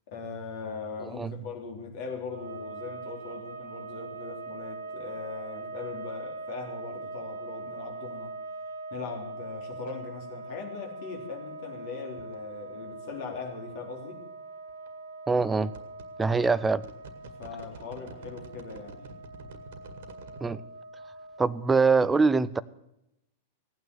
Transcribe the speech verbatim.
آه مهم. ممكن برضو بنتقابل برضو زي ما انت قلت، برضو ممكن برضو زيكم كده في مولات، آه نتقابل بقى في قهوة برضو طبعا، بنقعد نلعب دومنة، نلعب آه، شطرنج مثلا، حاجات بقى كتير فاهم انت من اللي هي ال- اللي بتسلي على القهوة دي، فاهم قصدي؟ مم. دي حقيقة فعلا. فالحوار يبقى حلو في كده يعني. مم. طب آه، قول لي انت